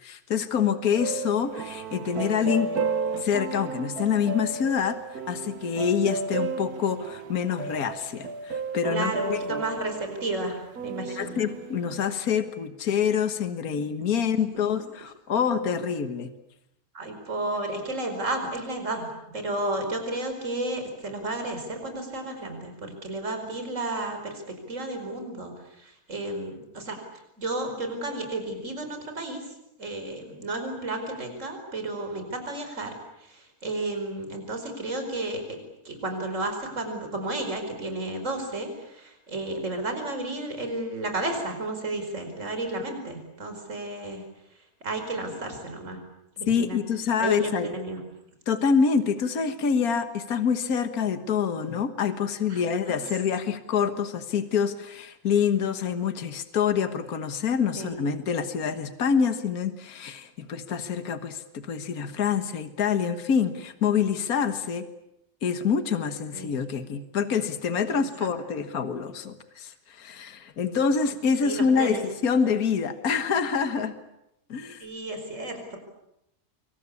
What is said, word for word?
Entonces, como que eso, eh, tener a alguien cerca, aunque no esté en la misma ciudad, hace que ella esté un poco menos reacia. Pero claro, no, mucho más receptiva, me imagino. Nos hace, nos hace pucheros, engreimientos, oh, terrible. Ay, pobre, es que la edad, es la edad, pero yo creo que se los va a agradecer cuando sea más grande, porque le va a abrir la perspectiva del mundo. Eh, o sea, yo, yo nunca he vivido en otro país, eh, no es un plan que tenga, pero me encanta viajar. Eh, entonces creo que, que cuando lo haces cuando, como ella, que tiene doce, eh, de verdad le va a abrir el, la cabeza, como se dice, le va a abrir la mente. Entonces hay que lanzarse nomás. Sí, y tú sabes, hay- totalmente, y tú sabes que allá estás muy cerca de todo, ¿no? Hay posibilidades de hacer viajes cortos a sitios lindos, hay mucha historia por conocer, no Sí, solamente las ciudades de España, sino en- y pues estás cerca, pues te puedes ir a Francia, Italia, en fin, movilizarse es mucho más sencillo que aquí, porque el sistema de transporte es exacto. fabuloso, pues. Entonces, esa Sí, es los una trenes. decisión de vida. Sí, es cierto.